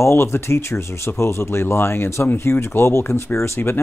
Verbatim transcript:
All of the teachers are supposedly lying in some huge global conspiracy, but now